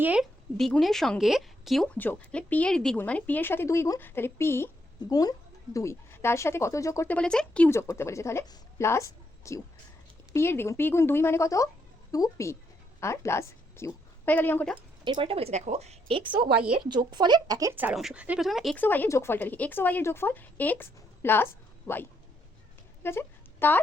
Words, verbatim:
P এর দ্বিগুণের সঙ্গে Q যোগ, তাহলে পি এর দ্বিগুণ মানে পি এর সাথে দুই গুণ, তাহলে পি গুণ দুই, তার সাথে কত যোগ করতে বলেছে, কিউ যোগ করতে বলেছে, তাহলে প্লাস কিউ। পি এর দ্বিগুণ, পি গুণ দুই মানে কত, two P R plus Q, হয়ে গেল এই অঙ্কটা। এরপরটা বলেছে দেখো এক্স ও ওয়াই এর যোগফলের একের চার অংশ, তাহলে প্রথমে আমরা এক্স ও ওয়াই এর যোগফলটা লিখি, এক্স ও ওয়াই এর যোগফল এক্স প্লাস ওয়াই, ঠিক আছে। তার